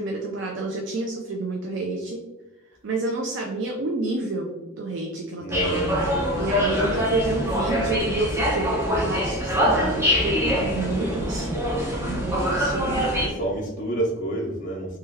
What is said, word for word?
primeira temporada ela já tinha sofrido muito hate, mas eu não sabia o nível do hate que ela estava levando. E aí eu fiz um vídeo só mistura as coisas, né?